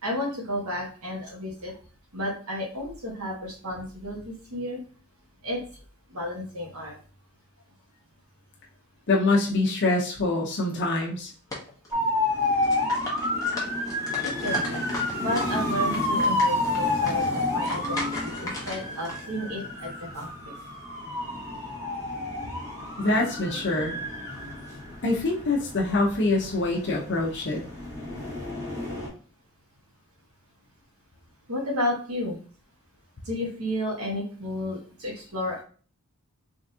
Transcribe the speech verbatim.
I want to go back and visit, but I also have responsibilities here. It's balancing art. That must be stressful sometimes. It is, but I'm learning to embrace both sides of my identity instead of seeing it as a conflict. That's mature. I think that's the healthiest way to approach it. What about you? Do you feel any pull to explore